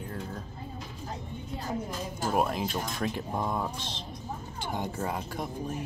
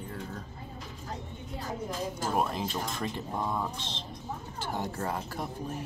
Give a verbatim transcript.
Here, little angel trinket box, tiger eye cufflink.